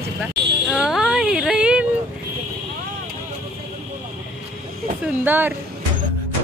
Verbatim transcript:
heroine सुंदर